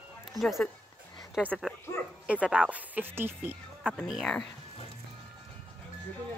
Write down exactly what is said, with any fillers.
Joseph, Joseph is about fifty feet up in the air.